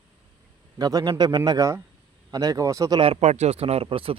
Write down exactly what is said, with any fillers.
గతం కంటే మిన్నగా అనేక వసతులు ఏర్పాటు చేస్తున్నారు ప్రస్తుతం.